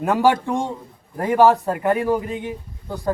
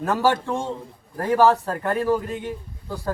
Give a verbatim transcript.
number two, रही बात सरकारी नौकरी की, तो